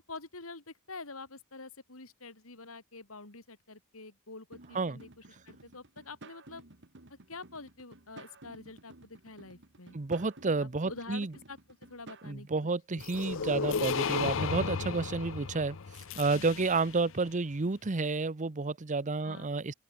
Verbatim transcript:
Positive result दिखता है जब आप इस तरह से पूरी स्ट्रैटेजी बना के, बाउंड्री सेट करके, गोल को अचीव हाँ। करने की कोशिश करते हैं, तो अब तक आपने मतलब अ, क्या पॉजिटिव अ, इसका रिजल्ट आपको दिखा है लाइफ में? बहुत आप बहुत ही उदाहरण के साथ मुझे थोड़ा बताने की कोशिश बहुत ही ज़्यादा पॉजिटिव आपने बहुत अच्छा क्वेश्चन भी पूछा है अ, क्योंकि आमतौर पर जो यूथ है वो बहुत ज़्यादा हाँ, अ, इस